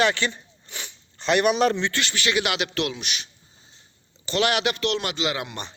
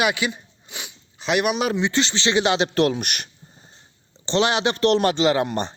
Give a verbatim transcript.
Lakin hayvanlar müthiş bir şekilde adapte olmuş. Kolay adapte olmadılar ama.